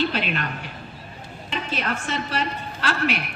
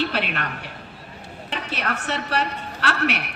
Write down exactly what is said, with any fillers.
परिणाम है। के अवसर पर अब मैं